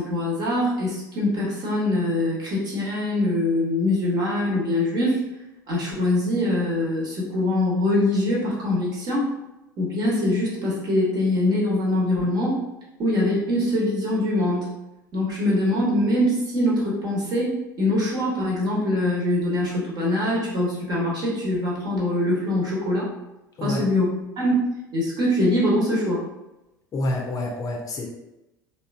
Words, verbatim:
au hasard, est-ce qu'une personne euh, chrétienne, euh, musulmane ou bien juive a choisi euh, ce courant religieux par conviction, ou bien c'est juste parce qu'elle était née dans un environnement où il y avait une seule vision du monde. Donc je me demande, même si notre pensée et nos choix, par exemple, euh, je vais lui donner un choix tout banal, tu vas au supermarché, tu vas prendre le flan au chocolat, pas Ouais, celui au crème, est-ce que tu es libre dans ce choix? ouais, ouais, ouais. C'est